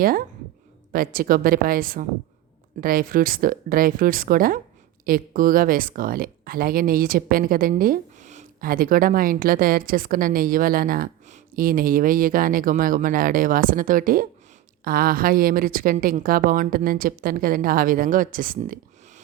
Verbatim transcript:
పచ్చి కొబ్బరి పాయసం, dry fruits dry fruits కూడా ఎక్కువగా వేసుకోవాలి. అలాగే నెయ్యి చెప్పాను కదండి, అది కూడా మా ఇంట్లో తయారు చేసుకున్న నెయ్యి వలన ఈ నెయ్యి వేయగానే గుమ గుమలాడే వాసనతోటి ఆహా ఏమి రుచి కంటే ఇంకా బాగుంటుందని చెప్తాను కదండి, ఆ విధంగా వచ్చేసింది.